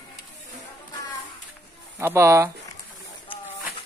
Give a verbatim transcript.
Apa?